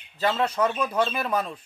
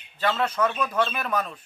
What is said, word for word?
যে আমরা সর্বধর্মের মানুষ,